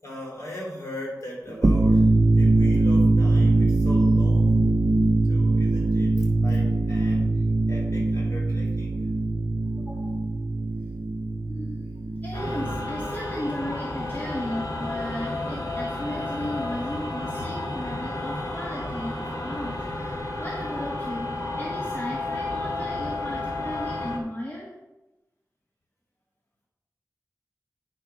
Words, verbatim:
Uh, I have heard that about the wheel of time. It's so long, too, isn't it? Like an epic undertaking. Hmm, It is. I still enjoy the journey, but it definitely wasn't the same level of quality of art. What about you? Any sci-fi author you particularly admire?